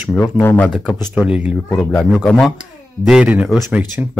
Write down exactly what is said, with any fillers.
Normalde kapasitörle ilgili bir problem yok ama değerini ölçmek için